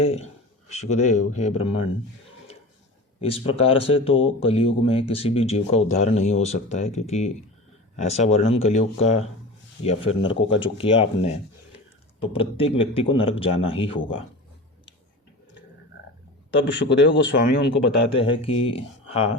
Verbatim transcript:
शुकदेव, हे ब्रह्मण, इस प्रकार से तो कलयुग में किसी भी जीव का उद्धार नहीं हो सकता है, क्योंकि ऐसा वर्णन कलयुग का या फिर नरकों का जो किया आपने, तो प्रत्येक व्यक्ति को नरक जाना ही होगा। तब शुकदेव गोस्वामी उनको बताते हैं कि हाँ,